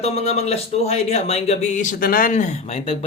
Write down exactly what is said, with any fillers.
Ito mga manglastuhay diha, maayong gabi sa tanan. Maayong